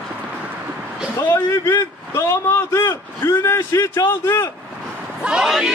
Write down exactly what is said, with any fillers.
Tayyip'in damadı güneşi çaldı. Tayyip